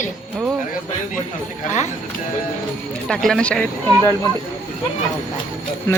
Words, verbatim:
टाकलं ना शाळेत मध्ये.